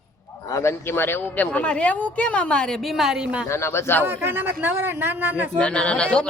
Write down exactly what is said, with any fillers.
આ ગંદકીમાં રહેવું કેમ? આમાં રહેવું કેમ? અમારે બીમારીમાં નાના બચાવો ખાનામાં નવરા નાના નાના નાના